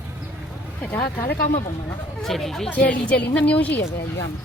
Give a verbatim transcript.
ဒါကားလည်းကောင်းမဲ့ပုံမှာနော်ဂျယ်လီလေးဂျယ်လီဂျယ်လီနှစ်မျိုးရှိရပဲယူရမယ်